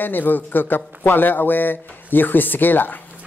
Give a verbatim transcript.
นี่เกี่ยวกับกว่าแล้วเอาไว้ยี่สิบสเกลละ